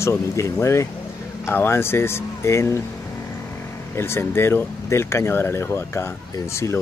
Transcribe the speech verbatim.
dos mil diecinueve, avances en el sendero del Cañaveralejo acá en Silo.